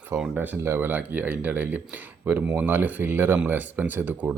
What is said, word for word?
Foundation ലെവലാക്കി അതിൻ്റെ ഇടയിൽ ഒരു മൂന്നാല് ഫില്ലർ നമ്മൾ എക്സ്പെൻസ് ചെയ്ത് കൊടുത്തു.